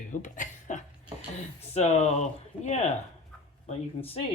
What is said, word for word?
So, yeah, but you can see